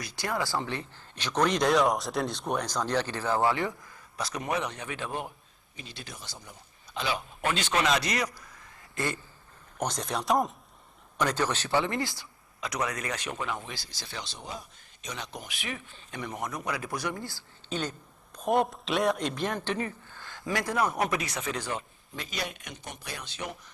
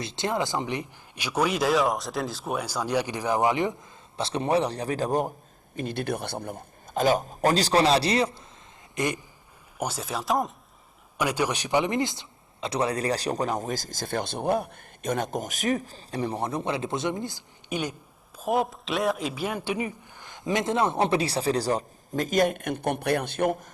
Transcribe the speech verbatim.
Je tiens à l'Assemblée, je corrige d'ailleurs certains discours incendiaires qui devaient avoir lieu, parce que moi, il y avait d'abord une idée de rassemblement. Alors, on dit ce qu'on a à dire, et on s'est fait entendre. On a été reçu par le ministre. En tout cas, la délégation qu'on a envoyée s'est fait recevoir, et on a conçu un mémorandum qu'on a déposé au ministre. Il est propre, clair et bien tenu. Maintenant, on peut dire que ça fait des ordres, mais il y a une compréhension